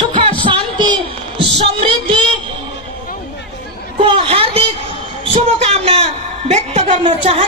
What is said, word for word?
सुख शांति समृद्धि को हार्दिक शुभकामना व्यक्त गर्न चाहन्छु।